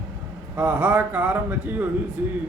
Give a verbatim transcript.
ਹਾਹਾਕਾਰ ਮਚੀ ਹੋਈ ਸੀ।